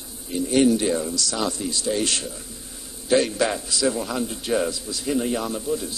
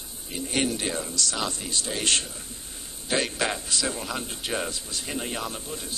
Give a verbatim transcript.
in India and Southeast Asia, going back several hundred years, was Hinayana Buddhism.